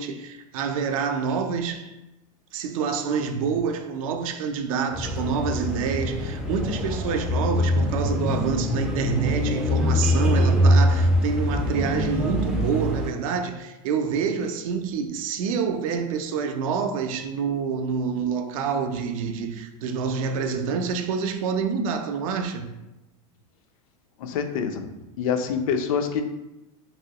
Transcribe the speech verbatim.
haverá novas situações boas, com novos candidatos, com novas ideias, muitas pessoas novas, por causa do avanço da internet, a informação, ela está tendo uma triagem muito boa, não é verdade? Eu vejo assim que se houver pessoas novas no, no, no local de, de, de, dos nossos representantes, as coisas podem mudar, tu não acha? Com certeza. E assim, pessoas que